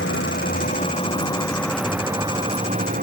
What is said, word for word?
(no speech)